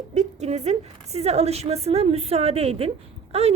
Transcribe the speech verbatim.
bitkinizin size alışmasına müsaade edin. Aynı